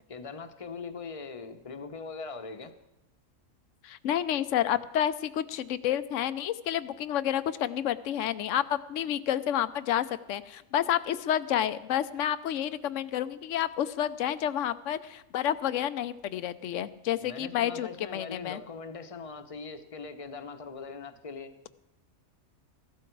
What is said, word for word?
केदारनाथ के लिए कोई प्री बुकिंग वगैरह हो रही है क्या? नहीं नहीं सर, अब तो ऐसी कुछ डिटेल्स है नहीं, इसके लिए बुकिंग वगैरह कुछ करनी पड़ती है नहीं, आप अपनी व्हीकल से वहां पर जा सकते हैं। बस आप इस वक्त जाए, बस मैं आपको यही रिकमेंड करूंगी कि आप उस वक्त जाएं जब वहां पर बर्फ वगैरह नहीं पड़ी रहती है, जैसे कि मैंने मई सुना था जून के इसमें महीने वैलिड में। डॉक्यूमेंटेशन होना चाहिए इसके लिए, केदारनाथ और बद्रीनाथ के लिए।